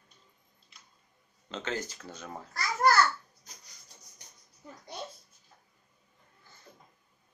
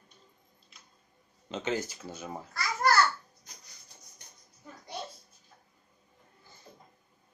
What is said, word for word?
На крестик нажимай.